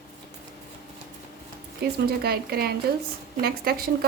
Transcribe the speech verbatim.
Please मुझे guide करें angels. Next action का